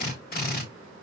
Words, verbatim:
(no speech)